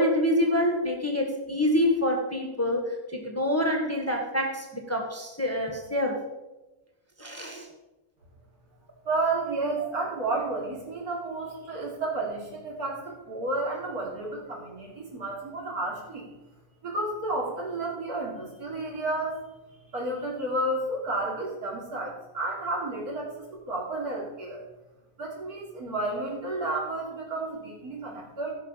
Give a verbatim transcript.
Invisible, making it easy for people to ignore until the effects become se- severe. Well, yes, and what worries me the most is the pollution affects the poor and the vulnerable communities much more harshly because they often live near industrial areas, polluted rivers, or garbage dump sites, and have little access to proper health care, which means environmental damage becomes deeply connected